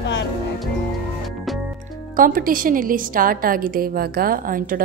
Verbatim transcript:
Competition ಇಲ್ಲಿ start ಆಗಿದೆ ಇವಾಗ. ಇಂಟ್ರೊಡಕ್ಷನ್